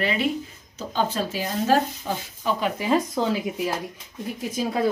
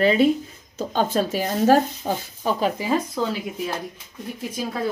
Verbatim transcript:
Ready. तो अब चलते हैं अंदर और, और करते हैं सोने की तैयारी, क्योंकि किचन का जो